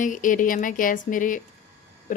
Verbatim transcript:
area में gas मेरे